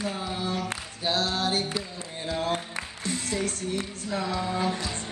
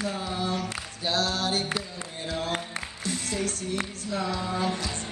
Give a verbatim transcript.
mom, got it going on. Stacy's mom.